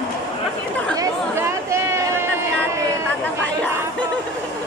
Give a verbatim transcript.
Yes, got it! Ate, tatapaya!